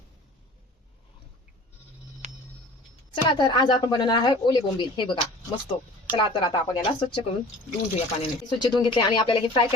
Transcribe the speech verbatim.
चला तर आज आपण बनवणार आहे ओले बोंबील. हे बघा मस्त. चला तर आता आपण याला स्वच्छ करून धुवून घेऊया पाण्याने. स्वच्छ धुवून घेतले आणि आपल्याला हे फ्राय